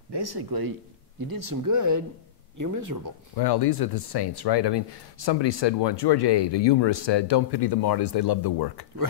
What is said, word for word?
basically, you did some good, you're miserable. Well, these are the saints, right? I mean, somebody said once, George Ade, a humorist, said, don't pity the martyrs, they love the work. Right.